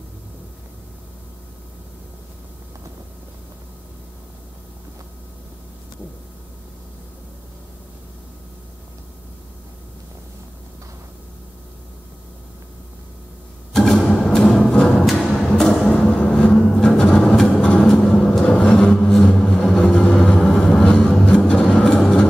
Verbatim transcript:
(no speech)